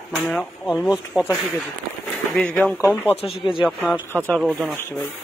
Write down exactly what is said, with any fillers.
মানে অলমোস্ট পঁচাশি কেজি, বিশ গ্রাম কম পঁচাশি কেজি আপনার খাঁচার ওজন আসছে ভাই।